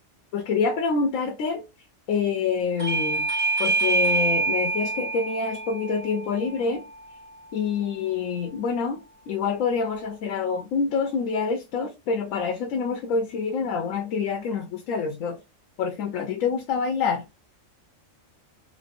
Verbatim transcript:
Pues quería preguntarte, em, porque me decías que tenías poquito tiempo libre y bueno, igual podríamos hacer algo juntos un día de estos, pero para eso tenemos que coincidir en alguna actividad que nos guste a los dos. Por ejemplo, ¿a ti te gusta bailar?